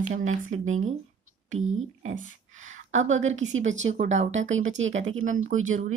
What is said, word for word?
से हम नेक्स्ट लिख देंगे पी एस। अब अगर किसी बच्चे को डाउट है, कई बच्चे ये कहते हैं कि मैम कोई ज़रूरी